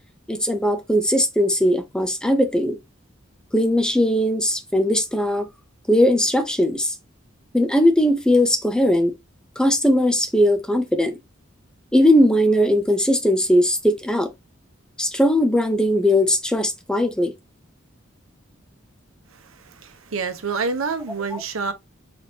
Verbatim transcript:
It's about consistency across everything: clean machines, friendly staff, clear instructions. When everything feels coherent, customers feel confident. Even minor inconsistencies stick out. Strong branding builds trust quietly. Yes, well, I love when shop